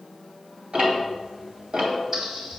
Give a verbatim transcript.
(no speech)